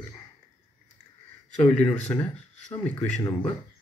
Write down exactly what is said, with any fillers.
So we will denote this as some equation number